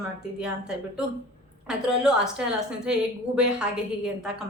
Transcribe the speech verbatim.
ಮಾಡ್ತಿದ್ಯಾ ಅಂತ ಹೇಳ್ಬಿಟ್ಟು. ಅದರಲ್ಲೂ ಅಷ್ಟೇ ಅಲ್ಲ ಸ್ನೇಹಿತರೆ, ಗೂಬೆ ಹಾಗೆ ಹೀಗೆ ಅಂತ